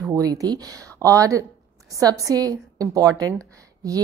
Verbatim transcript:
हो रही थी। और सबसे इम्पॉर्टेंट ये